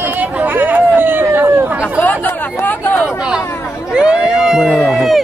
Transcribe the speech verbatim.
La foto, la foto. Bueno,